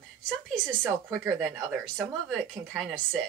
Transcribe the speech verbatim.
Some pieces sell quicker than others. Some of it can kind of sit.